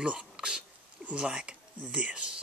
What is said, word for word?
looks like this.